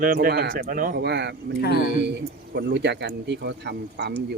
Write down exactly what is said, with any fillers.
เริ่มได้คอนเซ็ปต์แล้วเนาะเพราะว่ามันมีคนรู้จักกันที่เขาทำปั๊มอยู่